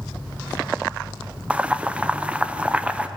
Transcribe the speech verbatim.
(no speech)